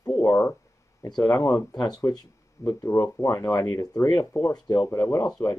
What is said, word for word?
four. And so I'm going to kind of switch, look to row four. I know I need a three and a four still, but what else do I need?